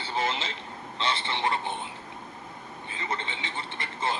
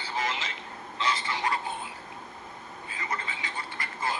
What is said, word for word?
బాగున్నాయి, రాష్ట్రం కూడా బాగుంది. మీరు కూడా ఇవన్నీ గుర్తుపెట్టుకోవాలి.